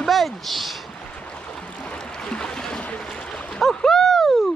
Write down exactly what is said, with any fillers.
bench.